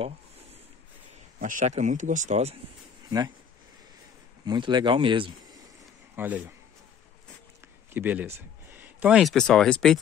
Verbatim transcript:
Uma chácara muito gostosa, né? Muito legal mesmo. Olha aí, ó. Que beleza. Então é isso, pessoal. A respeito